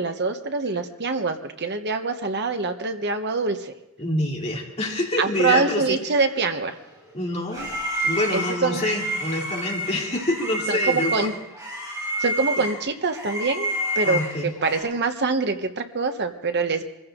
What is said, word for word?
las ostras y las pianguas, porque una es de agua salada y la otra es de agua dulce. Ni idea, ¿Has ni idea, probado el pero sí. ceviche de piangua? No, bueno, no Esos no son, sé, honestamente, no son sé, como yo con, co son como conchitas también, pero que okey. parecen más sangre que otra cosa, pero les